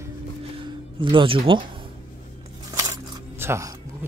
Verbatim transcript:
눌러주고, 자,